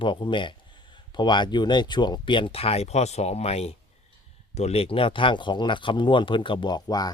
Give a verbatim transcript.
พ่อคุณแม่เพราะว่าอยู่ในช่วงเปลี่ยนถ่ายพ่อสอใหม่ตัวเลขแนวทางของนักคำนวณเพิ่นก็บอกว่า